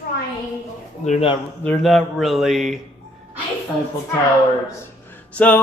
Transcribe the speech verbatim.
triangle. They're not. They're not really Eiffel, Eiffel Towers. Towers. So.